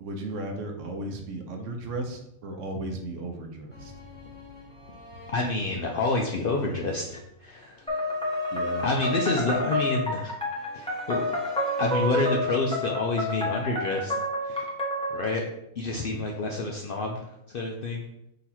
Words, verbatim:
Would you rather always be underdressed or always be overdressed? I mean, always be overdressed. Yeah. I mean, this is the, I mean, I mean, what are the pros to always being underdressed, right? You just seem like less of a snob, sort of thing.